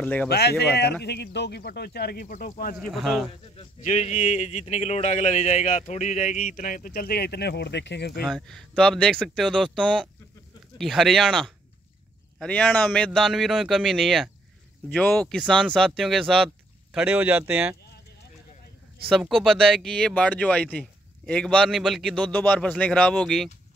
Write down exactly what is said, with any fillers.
लेगा बस ये बात है ना। किसी की दो की पटो, चार की पटो, पाँच की पटो, हाँ। जो ये जितने की लोड अगला ले जाएगा, थोड़ी हो जाएगी इतना तो चल जाएगा, इतने होड़ देखेंगे कोई। हाँ। तो आप देख सकते हो दोस्तों कि हरियाणा हरियाणा में दानवीरों की कमी नहीं है, जो किसान साथियों के साथ खड़े हो जाते हैं। सबको पता है कि ये बाढ़ जो आई थी एक बार नहीं बल्कि दो दो बार फसलें खराब होगी,